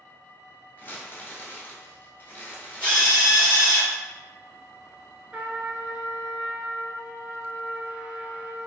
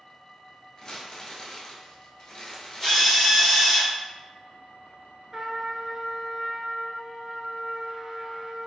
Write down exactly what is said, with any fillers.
(no speech)